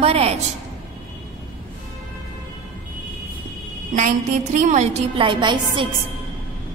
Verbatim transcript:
पर h. ninety-three multiplied by six.